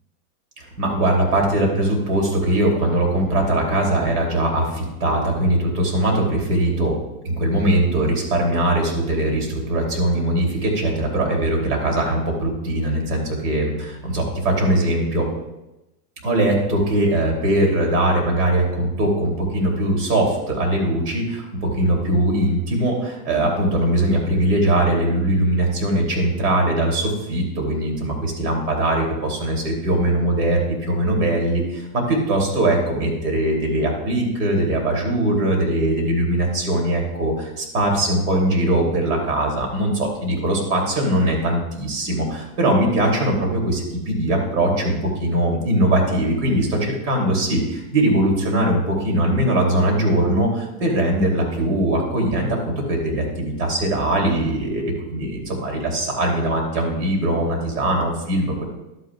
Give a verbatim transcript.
Ma guarda, parti dal presupposto che io quando l'ho comprata la casa era già affittata, quindi tutto sommato ho preferito in quel momento risparmiare su delle ristrutturazioni, modifiche, eccetera, però è vero che la casa è un po' bruttina, nel senso che, non so, ti faccio un esempio. Ho letto che eh, per dare magari ecco, un tocco un pochino più soft alle luci, un pochino più intimo, eh, appunto non bisogna privilegiare l'il- l'illuminazione centrale dal soffitto, quindi insomma questi lampadari che possono essere più o meno moderni, più o meno belli, ma piuttosto ecco mettere delle applique, delle abajur, delle, delle illuminazioni ecco sparse un po' in giro per la casa. Non so, ti dico, lo spazio non è tantissimo, però mi piacciono proprio questi tipi di approcci un pochino innovativi, quindi sto cercando sì di rivoluzionare un pochino almeno la zona giorno per renderla più accogliente appunto per delle attività serali e quindi insomma rilassarmi davanti a un libro, una tisana, un film,